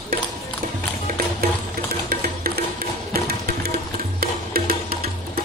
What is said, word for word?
(no speech)